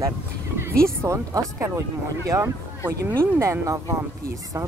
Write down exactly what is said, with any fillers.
Viszont azt kell, hogy mondjam, hogy minden nap van pizza.